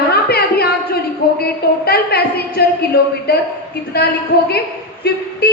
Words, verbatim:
यहाँ पे अभी आप जो लिखोगे टोटल पैसेंजर किलोमीटर कितना लिखोगे फिफ्टी